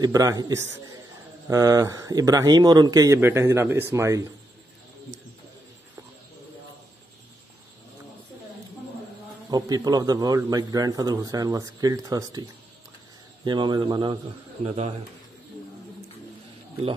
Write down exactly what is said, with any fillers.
इब्राहिम इस इब्राहिम और उनके ये बेटे हैं जनाब इस्माइल। ओ people of the world, my grandfather Hussain was killed thirsty. ये इमाम ज़माना का नदा है।